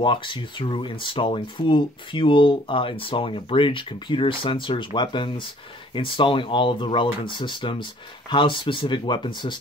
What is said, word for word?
walks you through installing fuel, fuel uh, installing a bridge, computers, sensors, weapons, installing all of the relevant systems, how specific weapon systems